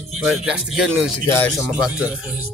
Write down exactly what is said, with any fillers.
But that's the good news, you guys. I'm about to